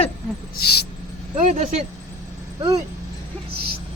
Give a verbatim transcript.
Uy, that's it. Uy.